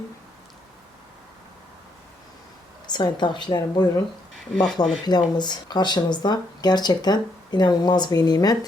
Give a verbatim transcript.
Sayın takipçilerim, buyurun. Baklalı pilavımız karşınızda. Gerçekten inanılmaz bir nimet.